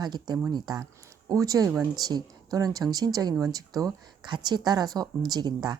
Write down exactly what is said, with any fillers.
하기 때문이다. 우주의 원칙 또는 정신적인 원칙도 같이 따라서 움직인다.